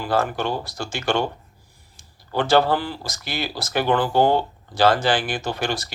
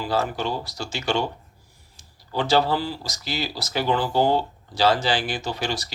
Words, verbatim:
गुणगान करो, स्तुति करो, और जब हम उसकी उसके गुणों को जान जाएंगे तो फिर उसकी